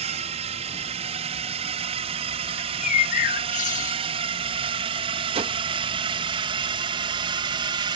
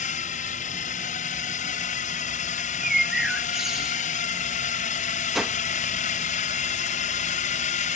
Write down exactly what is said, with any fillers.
(no speech)